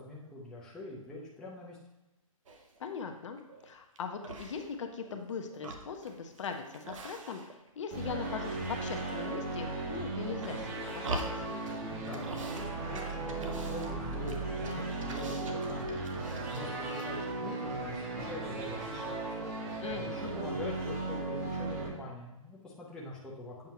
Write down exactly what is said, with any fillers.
разминку для шеи и плеч прямо на месте. Понятно. А вот есть ли какие-то быстрые способы справиться со стрессом, если я нахожусь в общественном месте, ну, и нельзя? Помогает только увеличение внимания. Ну, посмотри на что-то вокруг.